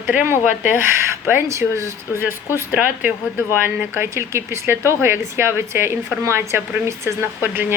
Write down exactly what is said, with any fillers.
отримувати пенсію у зв'язку з втратою годувальника. І тільки після того, як з'явиться інформація про місце знаходження